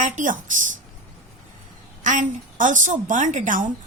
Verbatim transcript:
Antiochus and also burnt down